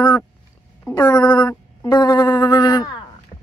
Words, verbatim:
Yeah.